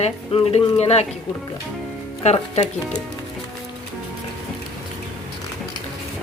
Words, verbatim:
ഇങ്ങോട്ട് ഇങ്ങനെ ആക്കി കൊടുക്കുക കറക്റ്റാക്കിയിട്ട്.